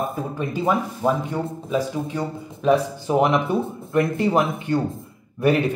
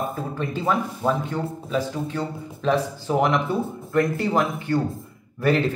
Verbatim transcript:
up to twenty-one, one cube plus two cube plus so on up to twenty-one cube. Very difficult.